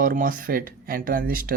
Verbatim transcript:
or MOSFET and transistor